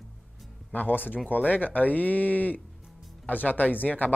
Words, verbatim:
na roça de um colega, aí as jataizinhas acabavam